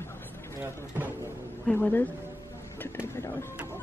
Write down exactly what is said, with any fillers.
Wait, what is? Took thirty-five dollars.